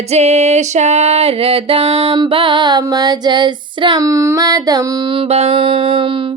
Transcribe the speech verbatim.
Jai Sharadamba मजस्रं मदम्बाम्।